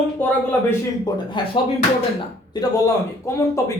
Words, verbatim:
পড়াগুলো বেশি ইম্পর্টেন্ট। হ্যাঁ, সব ইম্পর্টেন্ট না, যেটা বললাম আমি কমন টপিক